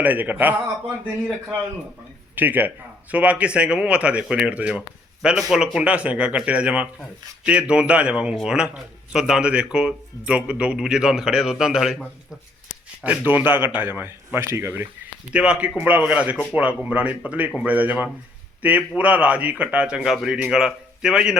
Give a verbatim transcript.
ਲੈ ਜੇ ਕੱਟਾ ਹਾਂ ਆਪਾਂ ਦੇਣੀ ਰੱਖਣ ਵਾਲੇ ਨੂੰ ਆਪਣੇ ਠੀਕ ਹੈ ਸੋ ਬਾਕੀ ਸਿੰਘ ਮੂੰਹ ਮੱਥਾ ਦੇਖੋ ਨੇੜ ਤੋਂ ਜਮਾ ਬਿਲਕੁਲ ਕੁੰਡਾ ਸਿੰਘ ਕੱਟੇ ਦਾ ਜਮਾ ਤੇ ਦੋਂਦਾ ਜਮਾ ਮੂੰਹ ਹਨਾ ਸੋ ਦੰਦ ਦੇਖੋ ਦੋ ਦੂਜੇ ਦੰਦ ਖੜੇ ਦੋ ਦੰਦ ਵਾਲੇ ਤੇ ਦੋਂਦਾ ਕੱਟਾ ਜਮਾ ਬਸ ਠੀਕ ਆ ਵੀਰੇ ਤੇ ਬਾਕੀ ਕੁੰਬੜਾ ਵਗੈਰਾ ਦੇਖੋ ਭੋਲਾ ਕੁੰਬੜਾ ਨਹੀਂ ਪਤਲੀ ਕੁੰਬੜੇ ਦਾ ਜਮਾ ਤੇ ਪੂਰਾ ਰਾਜੀ ਕੱਟਾ ਚੰਗਾ ਬਰੀਡਿੰਗ ਵਾਲਾ ਤੇ ਬਾਈ ਜੀ